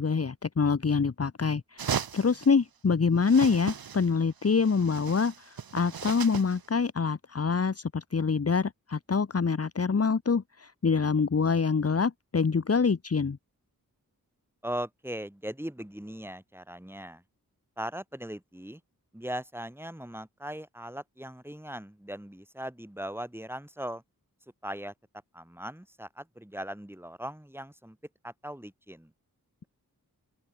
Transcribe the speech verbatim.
juga ya teknologi yang dipakai. Terus nih, bagaimana ya peneliti membawa atau memakai alat-alat seperti lidar atau kamera thermal tuh di dalam gua yang gelap dan juga licin? Oke, jadi begini ya caranya. Para peneliti biasanya memakai alat yang ringan dan bisa dibawa di ransel supaya tetap aman saat berjalan di lorong yang sempit atau licin.